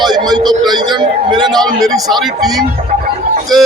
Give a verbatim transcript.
ਭਾਈ ਮਾਈ ਤੋਂ ਪ੍ਰੈਜ਼ੀਡੈਂਟ ਮੇਰੇ ਨਾਲ ਮੇਰੀ ਸਾਰੀ ਟੀਮ ਤੇ